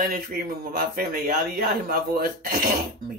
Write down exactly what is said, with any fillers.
In the stream with my family, y'all. Y'all hear my voice. Me.